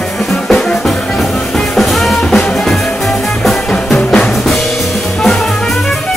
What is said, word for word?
(no speech)